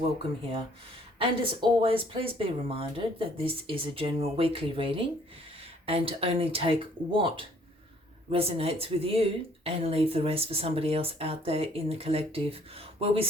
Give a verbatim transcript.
welcome here. And as always, please be reminded that this is a general weekly reading and to only take what resonates with you and leave the rest for somebody else out there in the collective. We'll be